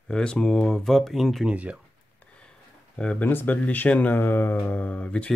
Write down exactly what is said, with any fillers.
اسمه فاب ان تونيزيا. بالنسبة للي شان فيت